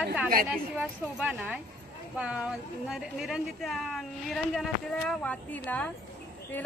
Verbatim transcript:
चालण्याशिवाय शोभा नाही. निरंजित निरंजनाच्या वातीला